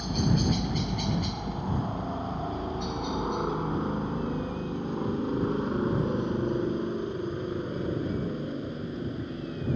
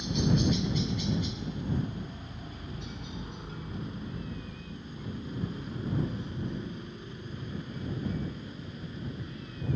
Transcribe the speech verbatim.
(no speech)